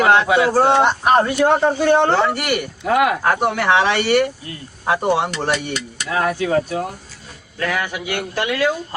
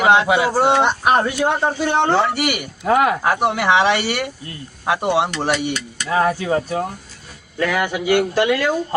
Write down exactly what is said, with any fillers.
આવી સેવા કરતું રહેવાનું રોણજી. હા આ તો અમે હારાઈએ, આ તો ઓન બોલાઈએ. સાચી વાત છે. એટલે સંજય ઉતારી લેવું.